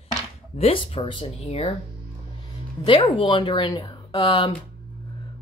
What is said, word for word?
This person here, they're wondering, um,